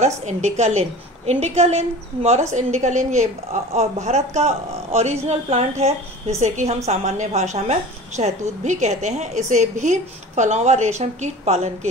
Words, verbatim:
मॉरस इंडिका-लिन। इंडिका-लिन, मॉरस इंडिका-लिन ये भारत का original plant है, जिसे कि हम सामान्य भाषा में शहतूत भी कहते हैं। इसे भी फलों व रेशम कीट पालन के